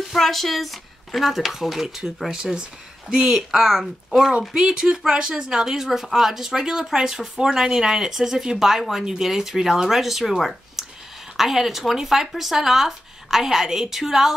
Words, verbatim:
toothbrushes, or not the Colgate toothbrushes, the um, Oral-B toothbrushes. Now these were uh, just regular price for four ninety-nine. It says if you buy one, you get a three dollar register reward. I had a twenty-five percent off. I had a two dollar